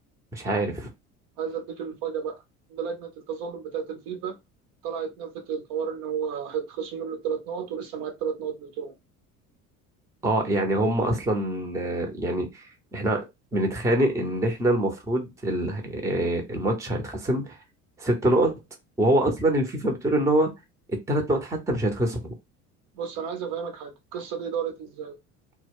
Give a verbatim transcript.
مش عارف. عايز اديك المفاجأة بقى، ده لجنة التظلم بتاعت الفيفا طلعت نفت الحوار ان هو هيتخصم منه الثلاث نقط ولسه معاه الثلاث نقط بتوعه. اه يعني هم اصلا آه، يعني احنا بنتخانق ان احنا المفروض ال- آه، الماتش هيتخصم ست نقط، وهو اصلا الفيفا بتقول ان هو الثلاث نقط حتى مش هيتخصموا. بص انا عايز افهمك حاجة، القصة دي دارت ازاي.